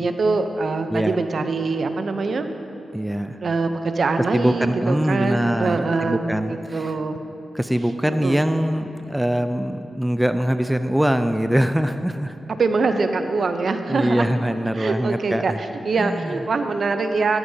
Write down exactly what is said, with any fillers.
Dia tuh, eee, tadi Iya. mencari apa namanya, Iya. eee, pekerjaan lain Kesibukan gitu mhm, kan benar, heeh, kesibukan gitu. kesibukan Mhm. yang, mmm, enggak menghabiskan uang gitu. Tapi menghasilkan uang ya. Iya, bener banget, Oke, Kak. Kak, iya, wah menarik ya.